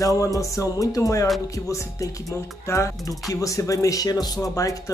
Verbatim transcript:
dá uma noção muito maior do que você tem que montar, do que você vai mexer na sua bike também.